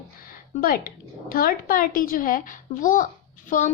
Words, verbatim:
but third party जो है वो फर्म